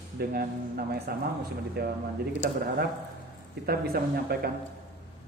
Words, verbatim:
dengan nama yang sama, Museum Aditya Warman. Jadi kita berharap kita bisa menyampaikan